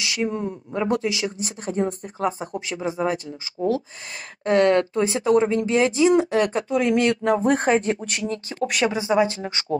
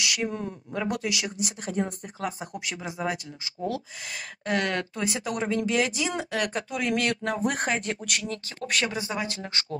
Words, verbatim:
работающих в десятых-одиннадцатых классах общеобразовательных школ. То есть это уровень би один, который имеют на выходе ученики общеобразовательных школ.